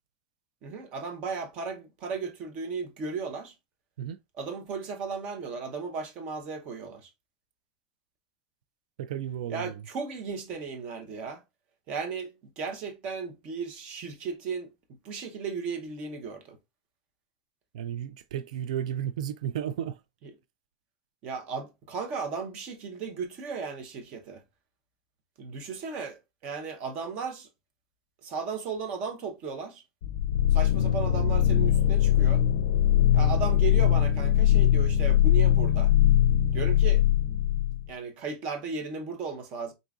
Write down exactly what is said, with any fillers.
Hı hı. Adam bayağı para para götürdüğünü görüyorlar. Hı hı. Adamı polise falan vermiyorlar. Adamı başka mağazaya koyuyorlar. Şaka gibi oldu. Yani çok ilginç deneyimlerdi ya. Yani gerçekten bir şirketin bu şekilde yürüyebildiğini gördüm. Yani pek yürüyor gibi gözükmüyor ama. Ya ad, kanka adam bir şekilde götürüyor yani şirkete. Düşünsene yani adamlar sağdan soldan adam topluyorlar. Saçma sapan adamlar senin üstüne çıkıyor. Ya adam geliyor bana kanka şey diyor işte bu niye burada? Diyorum ki yani kayıtlarda yerinin burada olması lazım.